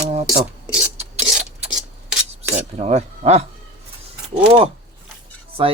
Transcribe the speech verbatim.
ตบเสร็จพี่น้องเอ้ยอ่ะโอ้